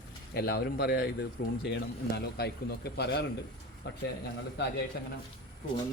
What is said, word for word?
എല്ലാവരും പറയാം ഇത് പ്രൂൺ ചെയ്യണം എന്നാലോ കായ്ക്കുന്നൊക്കെ പറയാറുണ്ട്. പക്ഷേ ഞങ്ങൾ കാര്യമായിട്ട് അങ്ങനെ പ്രൂണൊന്നും